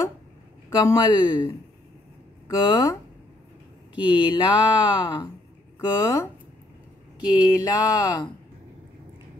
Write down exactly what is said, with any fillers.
कमल, क केला, क केला।